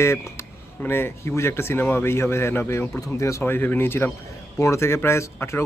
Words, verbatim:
মানে হিউজ একটা সিনেমা হবে, এই হবে হ্যান হবে, এবং প্রথম দিনে সবাই ভেবে নিয়েছিলাম পনেরো থেকে প্রায় আঠেরো